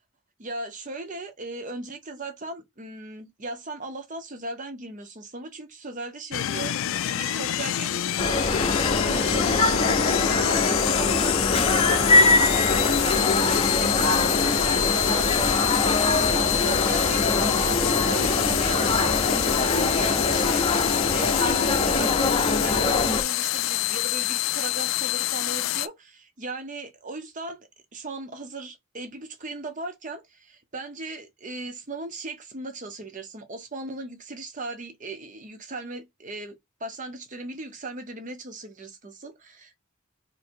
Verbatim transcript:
Ya şöyle, e, öncelikle zaten ım, ya sen Allah'tan sözelden girmiyorsun sınava, çünkü sözelde şey oluyor. Bir sosyal bir sosyal bir sorumluluk içerisindesin ve e, e, arkadaşların falan seni tanımlaması ya da böyle bir iki paragraf soruları falan öğretiyor. Yani o yüzden şu an hazır e, bir buçuk ayında varken bence e, sınavın şey kısmında çalışabilirsin. Osmanlı'nın yükseliş tarihi, e, yükselme, e, başlangıç dönemiyle yükselme dönemine çalışabilirsin asıl.